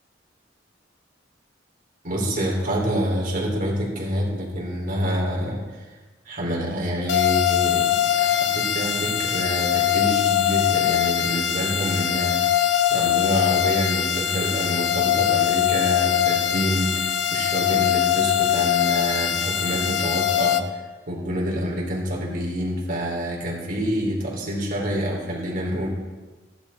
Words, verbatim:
بص، هي قاعدة شالت راية الجهاد لكنها حملها يعني حطيت فيها فكر تكفيري شديد جدا. يعني بالنسبة لهم الأنظمة العربية المرت- المرتبطة بأمريكا بالدين، والشعوب اللي بتسكت عن حكومات متواطئة، والجنود الأمريكان صليبيين، فكان في تأصيل شرعي أو خلينا نقول